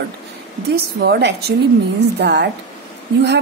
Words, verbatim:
This word actually means that you have